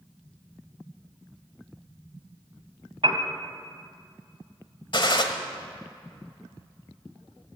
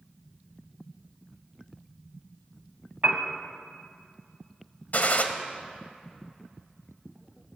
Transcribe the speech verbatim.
(no speech)